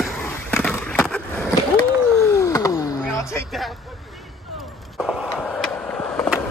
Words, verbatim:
Ooh. I mean, I'll take that.